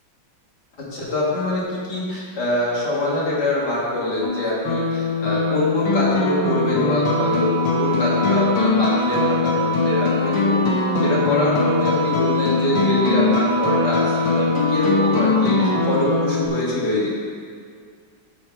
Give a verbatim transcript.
আচ্ছা, তো আপনি মানে কি, কি আ সমাধান এটার বার করলেন যে আপনি আ কোন, কোন কাজগুলো করবেন বা হয়তো কোন, কোন কাজগুলো আপনি বাদ দিলেন আপনার রুটিনে রাখবেন এবং যেটা করার পর যে আপনি বললেন যে ধীরে, ধীরে আপনার ফলটা আসছে। মানে আপনি কিরকম আরকি ফলপ্রসূ হয়েছিল এই দিনগুলো?